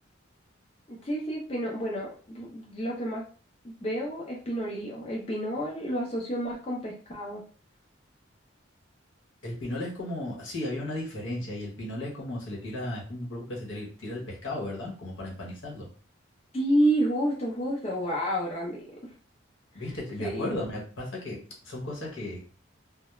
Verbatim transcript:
Sí, sí, pino, bueno, lo que más veo es pinolillo. El pinol lo asocio más con pescado. El pinole es como, sí, había una diferencia y el pinole es como se le tira, es un producto que se le tira el pescado, ¿verdad? Como para empanizarlo. Sí, justo, justo. Wow, Randy. ¿Viste? Me acuerdo, Sí. me pasa que son cosas que